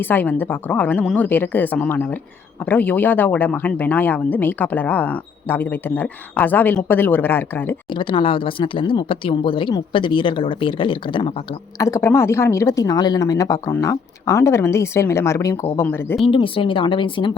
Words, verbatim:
ஈசாய் வந்து பார்க்குறோம். அவர் வந்து முந்நூறு பேருக்கு சமமானவர். அப்புறம் யோயாதாவோட மகன் பெனாயா வந்து மெய்காப்பலராக தாவீது வைத்திருந்தார். அசாவேல் முப்பதில் ஒருவராக இருக்கிறாரு. இருபத்தி நாலாவது வசனத்துலேருந்து முப்பத்தி ஒம்பது வரைக்கும் முப்பது வீரர்களோட பேர்கள் இருக்கிறத நம்ம பார்க்கலாம். அதுக்கப்புறமா அதிகாரம் இருபத்தி நாலில் நம்ம என்ன பார்க்குறோம்னா, ஆண்டவர் வந்து இஸ்ரேல் மேலே மறுபடியும் கோபம் வருது. மீண்டும் இஸ்ரேல் மீது ஆண்டவரின் சினம்